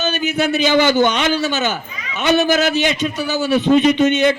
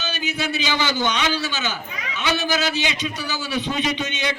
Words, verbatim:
ಬೀಜ ಅಂದ್ರೆ ಯಾವುದು? ಆಲದ ಮರ. ಆಲದ ಮರ ಅದು ಎಷ್ಟಿರ್ತದ? ಒಂದು ಸೂಜಿ ತುದಿ